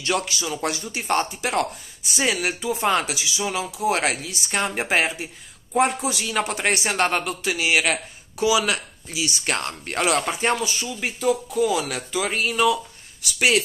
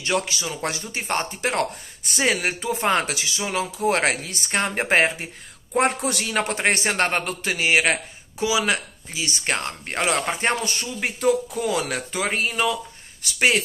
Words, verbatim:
I giochi sono quasi tutti fatti, però se nel tuo fantasy sono ancora gli scambi aperti, qualcosina potresti andare ad ottenere con gli scambi. Allora partiamo subito con Torino Spezia.